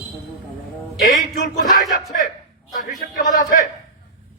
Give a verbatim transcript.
এই চুল কোথায় যাচ্ছে তার হিসেব কি আমাদের আছে?